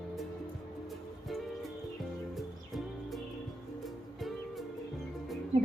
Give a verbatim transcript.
(no speech)